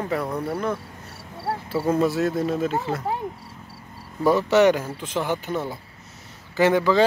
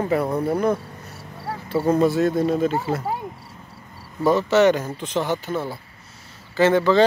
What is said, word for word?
ਪੈਵਾਂਗੇ ना तो को मजीद इन्हें देख ले बहुत पैर हैं तुसा हाथ ना ला कहते बगैर